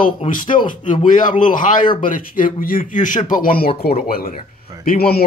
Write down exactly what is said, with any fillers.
We still, we have a little higher, but it, it, you, you should put one more quart of oil in there. Right. Be one more.